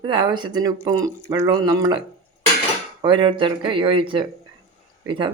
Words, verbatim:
ഇത് ആവശ്യത്തിന് ഉപ്പും വെള്ളവും നമ്മൾ ഓരോരുത്തർക്ക് യോജിച്ച വിധം